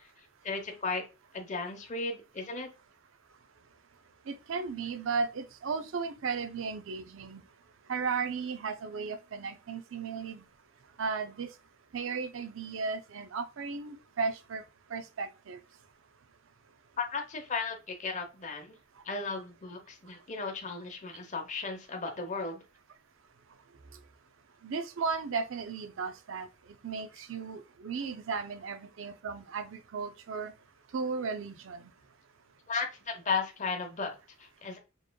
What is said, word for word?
So it's a quite a dense read, isn't it? It can be, but it's also incredibly engaging. Harari has a way of connecting seemingly uh, disparate ideas and offering fresh per- perspectives. I'll have to finally pick it up then. I love books that, you know, challenge my assumptions about the world. This one definitely does that. It makes you re examine everything from agriculture to religion. That's the best kind of book. Is it?